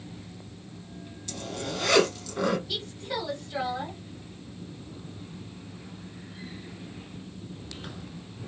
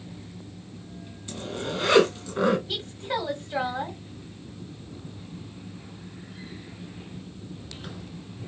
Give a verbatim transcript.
Keep still, Lestrade.